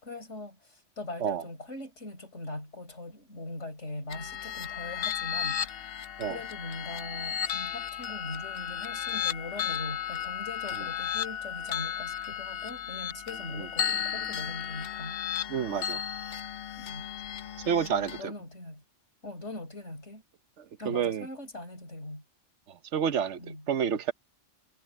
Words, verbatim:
그래서 너 말대로 어, 좀 퀄리티는 조금 낮고 저 뭔가 이렇게 맛이 조금 덜 하지만 어, 그래도 뭔가 김밥천국 무료인 게 훨씬 더 여러모로 그러니까 음, 경제적으로도 효율적이지 않을까 싶기도 하고 왜냐면 집에서 먹을 음, 거 그냥 거기서 먹으면 되니까. 음, 맞아. 설거지 안 해도 되고. 너는 어떻게 생각해? 어, 너는 어떻게 생각해? 아, 맞아. 그러면 설거지 안 해도 되고. 어, 설거지 안 해도 돼. 그러면 이렇게